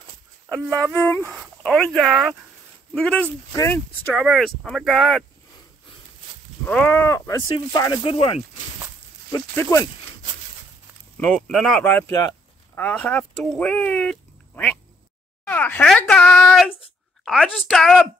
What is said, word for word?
I love them. Oh yeah. Look at those green strawberries. Oh my god. Oh, let's see if we find a good one. Good big one. No, they're not ripe yet. I'll have to wait. Oh, hey guys. I just got a